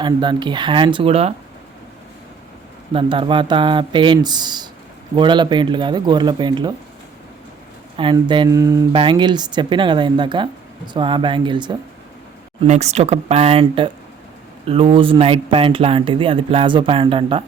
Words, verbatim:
And దానికి hands కూడా, దాని తర్వాత పెయింట్స్, గోడల పెయింట్లు కాదు గోర్ల పెయింట్లు. అండ్ దెన్ బ్యాంగిల్స్ చెప్పినా కదా ఇందాక, సో ఆ బ్యాంగిల్స్. నెక్స్ట్ ఒక ప్యాంట్, లూజ్ నైట్ ప్యాంట్ లాంటిది, అది ప్లాజో ప్యాంట్ అంట.